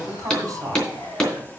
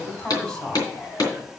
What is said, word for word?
the cardstock.